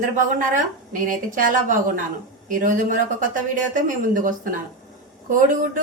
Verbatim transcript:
అందరూ బాగున్నారా? నేనైతే చాలా బాగున్నాను. ఈరోజు మరొక కొత్త వీడియోతో మీ ముందుకు వస్తున్నాను. కోడిగుడ్డు